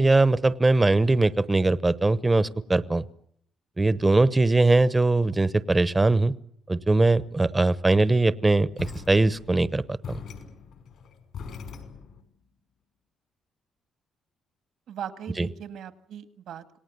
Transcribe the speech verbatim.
या मतलब मैं माइंड ही मेकअप नहीं कर पाता हूँ कि मैं उसको कर पाऊँ। तो ये दोनों चीज़ें हैं जो जिनसे परेशान हूँ और जो मैं अ अ, फाइनली अपने एक्सरसाइज़ को नहीं कर पाता हूँ। वाक़ई जी। देखिए मैं आपकी बात को